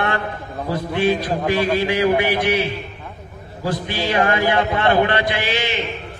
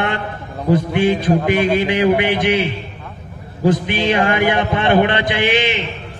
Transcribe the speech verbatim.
कुश्ती छूटेगी नहीं उमेश जी, कुश्ती हार या पार होना चाहिए।